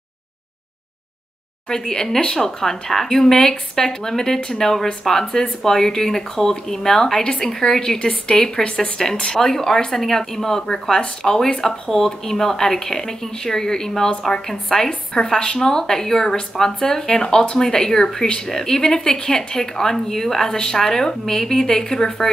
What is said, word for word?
For the initial contact, you may expect limited to no responses while you're doing the cold email. I just encourage you to stay persistent. While you are sending out email requests, always uphold email etiquette, making sure your emails are concise, professional, that you are responsive, and ultimately that you're appreciative. Even if they can't take on you as a shadow, maybe they could refer